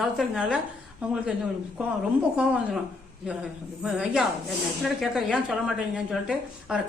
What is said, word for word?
அவசரனால அவங்களுக்கு இந்த கோவம் ரொம்ப கோவம் வந்துடும். ஐயா எத்தனை கேட்க ஏன் சொல்ல மாட்டேங்கன்னு சொல்லிட்டு அவரை